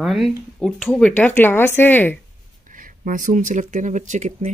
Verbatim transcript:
उठो बेटा, क्लास है। मासूम से लगते हैं ना बच्चे कितने।